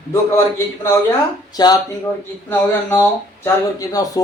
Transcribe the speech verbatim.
दो का वर्ग कितना हो गया चार, तीन का वर्ग कितना हो गया नौ, चार का वर्ग कितना